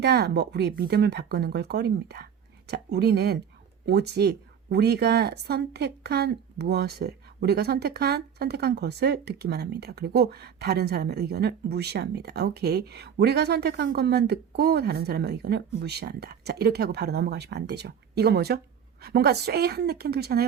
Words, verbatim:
뭐 우리의 믿음을 바꾸는 걸 꺼립니다. 자, 우리는 오직 우리가 선택한 무엇을, 우리가 선택한 선택한 것을 듣기만 합니다. 그리고 다른 사람의 의견을 무시합니다. 오케이. 우리가 선택한 것만 듣고 다른 사람의 의견을 무시한다. 자, 이렇게 하고 바로 넘어가시면 안 되죠. 이거 뭐죠? 뭔가 쇠한 느낌 들잖아요.